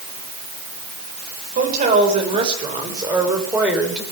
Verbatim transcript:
Hotels and restaurants are required to